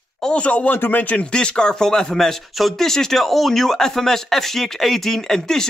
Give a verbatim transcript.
Also, I want to mention this car from F M S. So this is the all new F M S F C X eighteen and this